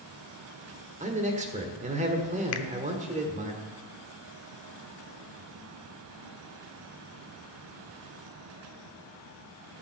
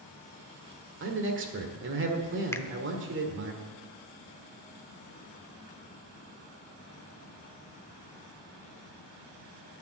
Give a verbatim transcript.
I'm an expert, and I have a plan I want you to admire.